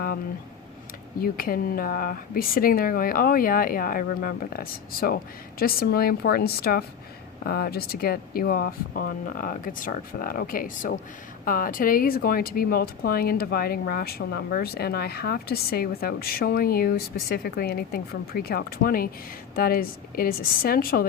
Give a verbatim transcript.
Um, you can uh, be sitting there going, oh yeah, yeah, I remember this. So just some really important stuff uh, just to get you off on a good start for that. Okay, so uh, today is going to be multiplying and dividing rational numbers, and I have to say, without showing you specifically anything from Pre-Calc twenty, that is, it is essential that